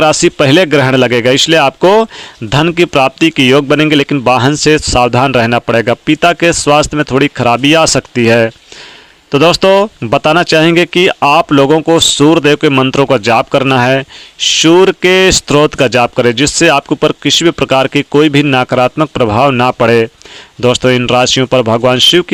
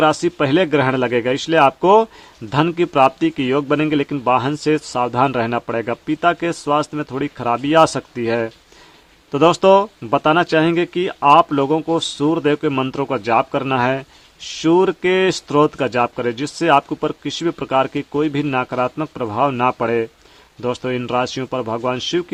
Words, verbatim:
राशि पहले ग्रहण लगेगा, इसलिए आपको धन की प्राप्ति के योग बनेंगे, लेकिन वाहन से सावधान रहना पड़ेगा। पिता के स्वास्थ्य में थोड़ी खराबी आ सकती है। तो दोस्तों बताना चाहेंगे कि आप लोगों को सूर्यदेव के मंत्रों का जाप करना है, सूर्य के स्तोत्र का जाप करें, जिससे आपके ऊपर किसी भी प्रकार की कोई भी नकारात्मक प्रभाव ना पड़े। दोस्तों इन राशियों पर भगवान शिव की